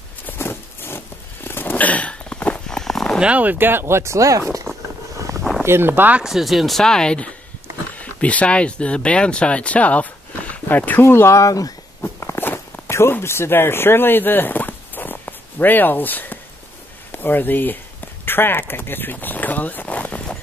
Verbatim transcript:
Now we've got what's left in the boxes inside, besides the bandsaw itself, are two long tubes that are surely the rails, or the track, I guess we'd call it.